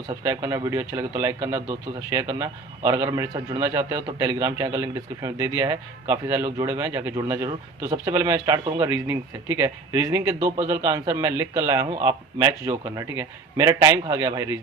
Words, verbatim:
Subscribe करना, video अच्छा लगे तो लाइक करना, दोस्तों से शेयर करना। और अगर मेरे साथ जुड़ना चाहते हो तो टेलीग्राम चैनल का लिंक डिस्क्रिप्शन में दे दिया है, काफ़ी सारे लोग जुड़े हुए हैं, जाके जुड़ना जरूर। तो सबसे पहले मैं स्टार्ट करूँगा रीजनिंग से, ठीक है। रीजनिंग के दो पजल का आंसर मैं लिख कर लाया हूँ, आप मैच जो करना, ठीक है। मेरा टाइम खा गया भाई रीजनिंग